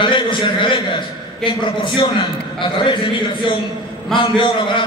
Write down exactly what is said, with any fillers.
galegos e as galegas que proporcionan, a través de migración, man de obra barata